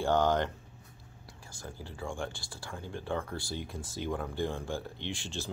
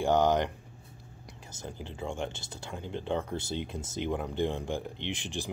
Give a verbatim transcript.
the eye. I guess I need to draw that just a tiny bit darker so you can see what I'm doing, but you should just